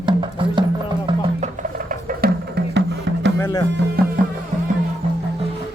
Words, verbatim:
ರವಿಶಂಕರ್ ಅವರಪ್ಪ. ಆಮೇಲೆ